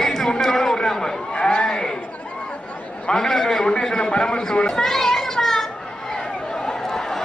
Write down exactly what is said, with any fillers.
Mangala ஒட்டேஸ்வர Paramasivan